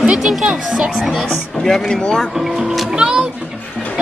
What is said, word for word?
fifteen kind of sucks in this. Do you have any more? No!